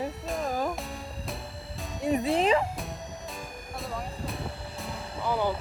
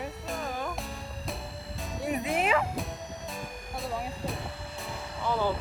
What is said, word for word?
망했어요. 인지? 나도 망했어. 아, 나